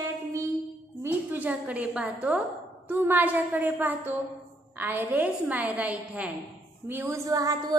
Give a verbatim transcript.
मी मी तुझ्याकडे पाहतो, तू माझ्याकडे पाहतो. I raise my right hand. मी उजवा हात वर